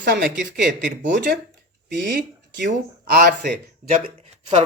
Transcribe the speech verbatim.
समय किसके, त्रिभुज पी क्यू आर से। जब